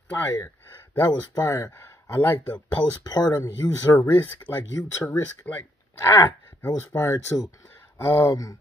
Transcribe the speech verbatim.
fire. That was fire. I like the postpartum user risk, like uter risk, like, ah, that was fire too. Um,